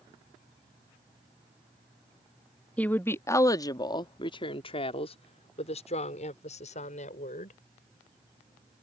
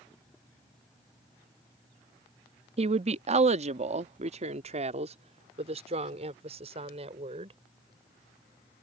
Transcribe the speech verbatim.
He would be eligible, returned Traddles, with a strong emphasis on that word.